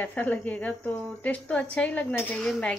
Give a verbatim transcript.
ऐसा लगेगा तो टेस्ट तो अच्छा ही लगना चाहिए। मैगी